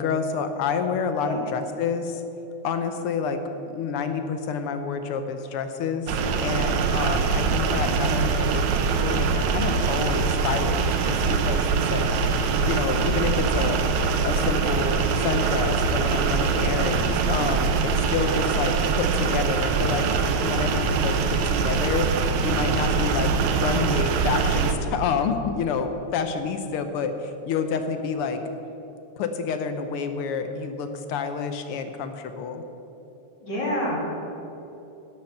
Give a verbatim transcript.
girl, so I wear a lot of dresses. Honestly, like ninety percent of my wardrobe is dresses, and um, I think that that is kind of own styling just because it's like, you know, even if it's a, a simple sundress or like a running errands, um, it's still just like put together. I feel like whenever you like put it together, you might not be like runway fashion, st- um, you know, fashionista, but you'll definitely be like put together in a way where you look stylish and comfortable. Yeah.